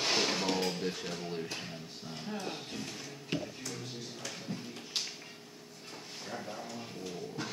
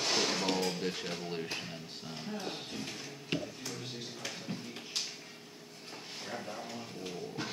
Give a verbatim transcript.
Football, Bitch Evolution, and Sons.